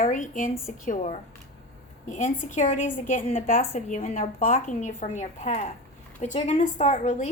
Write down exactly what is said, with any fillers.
very insecure. The insecurities are getting the best of you, and they're blocking you from your path. But you're going to start releasing